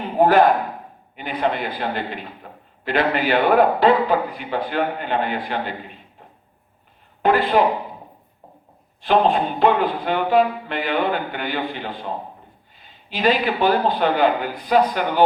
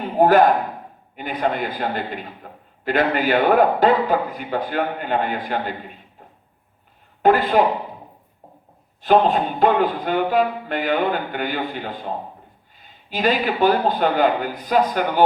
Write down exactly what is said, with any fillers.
singular en esa mediación de Cristo, pero es mediadora por participación en la mediación de Cristo. Por eso somos un pueblo sacerdotal mediador entre Dios y los hombres. Y de ahí que podemos hablar del sacerdote